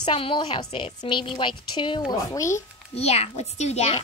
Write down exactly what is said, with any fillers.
some more houses. Maybe like two or right. three. Yeah, let's do that. Yeah.